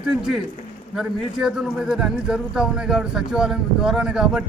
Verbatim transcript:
గుర్తించి మరి మీ చేతుల మీద అన్నీ జరుగుతూ ఉన్నాయి కాబట్టి సచివాలయం ద్వారానే కాబట్టి